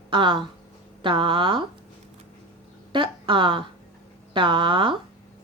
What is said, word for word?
आ ता ट आ टा